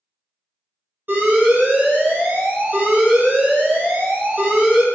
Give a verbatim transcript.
(no speech)